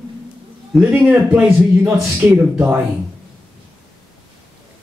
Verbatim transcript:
Living in a place where you're not scared of dying.